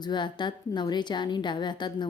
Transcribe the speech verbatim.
उजव्या हातात नवऱ्याच्या आणि डाव्या हातात नव